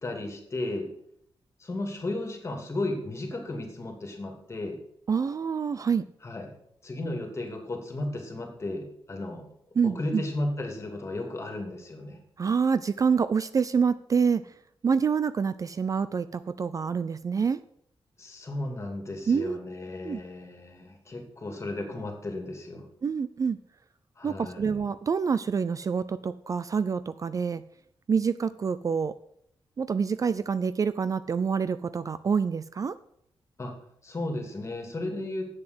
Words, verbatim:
たりして、その所要時間をすごい短く見積もってしまって、ああ、はい。はい、次の予定がこう詰まって詰まって、あの、うんうん。遅れてしまったりすることがよくあるんですよね。ああ、時間が押してしまって、間に合わなくなってしまうといったことがあるんですね。そうなんでうすよーん。ね。結構それで困ってるんですよ。うんうん。なんかそれはい。はどんな種類の仕事とか作業とかで、短くこう、もっと短い時間で行けるかなって思われることが多いんですか？あ、そうですね。それで言う